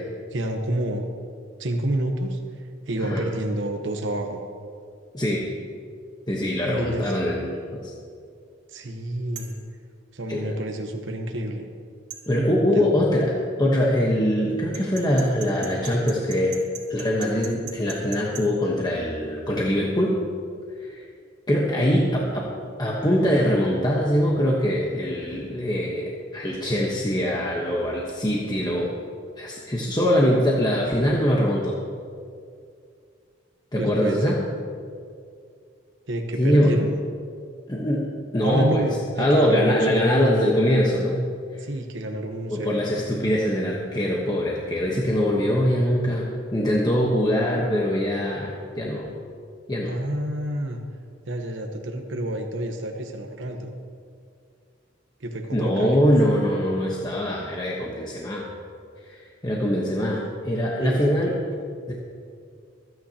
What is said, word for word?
Quedan como cinco minutos e iban perdiendo dos abajo. Sí, sí, sí, la Literal. remontaron en- pues, Sí. O sea, me eh, pareció súper increíble. pero hu- hubo De- otra, otra, el, creo que fue la, la, la Champions que el Real Madrid en la final jugó contra el, contra el Liverpool. Creo que ahí, a, a- a punta de remontadas, digo, creo que el, eh, al Chelsea, al, o al City, lo, es- es solo la, mitad- la final no la remontó. ¿Te acuerdas de ¿Verdad? esa? Eh, que Sí, yo- perdieron. Ah, no, no, pues. Ah, que no, ganaron gana- la solo. ganaron desde el comienzo, ¿no? Sí, que ganaron uno Por, por cero. las estupideces del arquero, pobre arquero. Dice que no volvió ya nunca. Intentó jugar, pero ya, ya no, ya no. Ah, ya, ya, ya, tú te re- pero ahí todavía está Cristiano Ronaldo, que fue contra Cali. No, no, no, no, no estaba. Era con Benzema. Era con Benzema. Era la Pero, final.